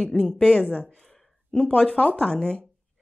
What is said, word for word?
limpeza não pode faltar, né?